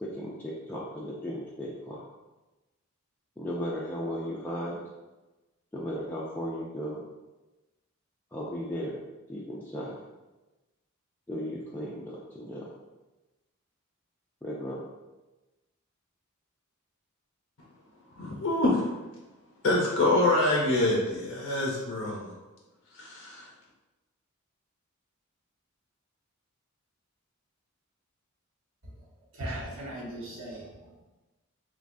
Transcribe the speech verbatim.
clicking TikTok on the doomsday clock. And no matter how well you hide, no matter how far you go, I'll be there deep inside, though you claim not to know. Red Rum. Ooh, let's go, Ragged. Yes, bro. Cat, can I just say,